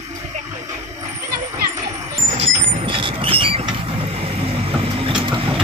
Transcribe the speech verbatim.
(no speech)